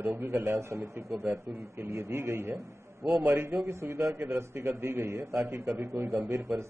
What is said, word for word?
रोगी कल्याण समिति को बैतूल के लिए दी गई है वो मरीजों की सुविधा के दृष्टिगत दी गई है ताकि कभी कोई गंभीर परिस्थिति